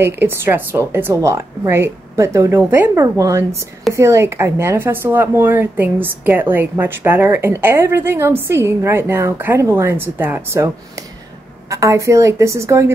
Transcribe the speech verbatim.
like, it's stressful. It's a lot, right? But the November ones, I feel like I manifest a lot more. Things get like much better, and everything I'm seeing right now kind of aligns with that. So I feel like this is going to